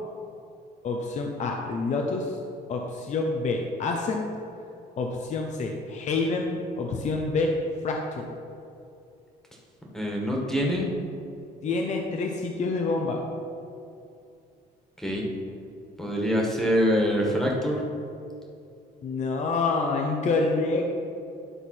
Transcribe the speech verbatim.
Opción A, Lotus. Opción B, Ascent. Opción C, Haven. Opción D, Fracture. Eh, ¿No tiene? Tiene tres sitios de bomba. Ok. ¿Podría ser Fracture? No, incorrecto.